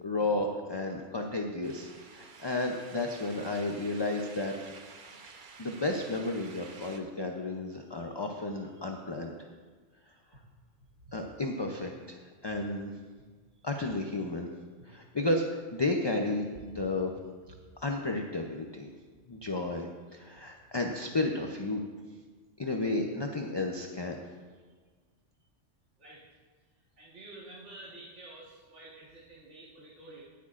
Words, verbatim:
raw and contagious. And that's when I realized that the best memories of college gatherings are often unplanned, uh, imperfect, and utterly human because they carry the unpredictability, joy, and spirit of youth in a way nothing else can. Right. And do you remember the chaos while exiting the auditorium?